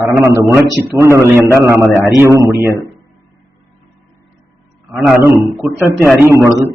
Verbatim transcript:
காரணம் அந்த உணர்ச்சி தூண்டவில்லை என்றால் நாம் அதை அறியவும் முடியாது. ஆனாலும் குற்றத்தை அறியும் பொழுது